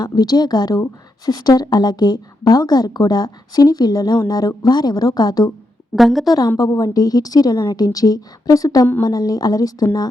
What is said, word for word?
విజయ గారు సిస్టర్ అలాగే బావగారు కూడా సినీ ఫీల్డ్లోనే ఉన్నారు. వారెవరో కాదు, గంగతో రాంబాబు వంటి హిట్ సీరియల్లో నటించి ప్రస్తుతం మనల్ని అలరిస్తున్న